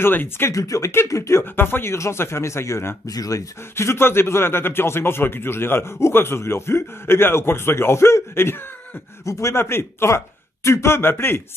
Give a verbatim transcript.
Journaliste, quelle culture? Mais quelle culture? Parfois, il y a urgence à fermer sa gueule, hein, monsieur le journaliste. Si toutefois vous avez besoin d'un petit renseignement sur la culture générale, ou quoi que ce soit qu'il en fût, eh bien, ou quoi que ce soit qu'il en fût, eh bien, vous pouvez m'appeler. Enfin, tu peux m'appeler.